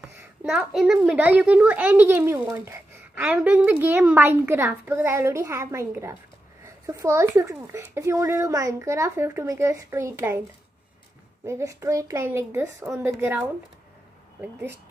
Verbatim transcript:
Now in the middle you can do any game you want. I am doing the game Minecraft because I already have Minecraft. So first, you to, if you want to do Minecraft, you have to make a straight line. Make a straight line like this on the ground, like this